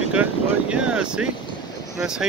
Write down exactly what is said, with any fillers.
Okay, well, yeah, see, that's how